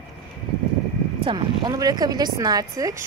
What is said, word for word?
Tamam, onu bırakabilirsin artık.